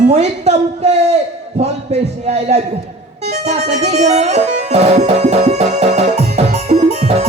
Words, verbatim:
मुई तुमके फल पेशी आई लव यू